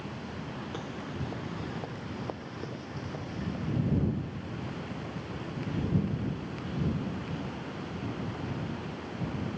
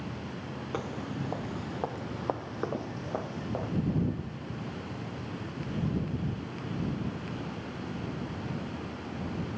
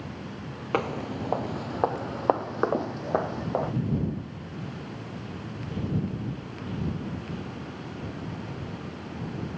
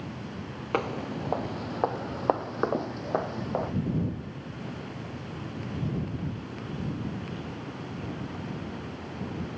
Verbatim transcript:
(no speech)